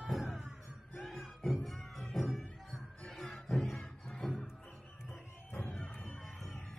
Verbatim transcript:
(no speech)